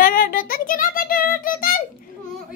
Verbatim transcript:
Dodotan, kenapa dodotan?